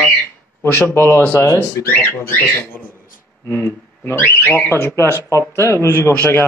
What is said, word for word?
O'sha balosangiz bitta oqlanib bo'ladi. Hmm. Buni oqqa juplashib qopti, o'ziga o'xshagan